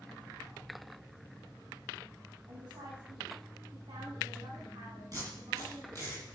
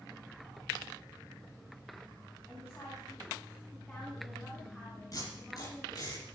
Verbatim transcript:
And besides these, he found in another cabinet divided into